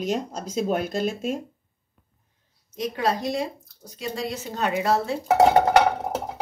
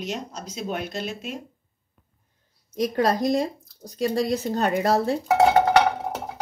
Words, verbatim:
लिया, अब इसे बॉईल कर लेते हैं। एक कढ़ाई लें, उसके अंदर ये सिंघाड़े डाल दें।